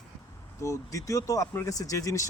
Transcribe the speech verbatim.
তো দ্বিতীয়ত আপনার কাছে যে জিনিসটা